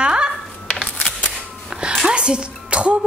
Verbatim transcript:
Ah, ah c'est trop beau.